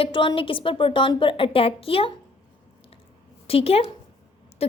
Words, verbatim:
Electron ने किस पर, प्रोटॉन पर अटैक किया, ठीक है। तो